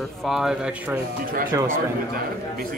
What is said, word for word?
five extra kill spend.